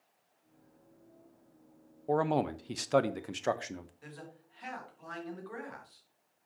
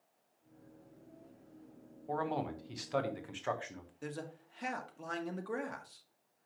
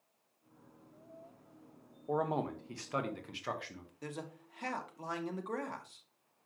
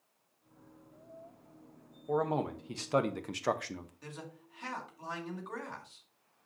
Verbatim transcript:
For a moment he studied the construction of... There's a hat lying in the grass.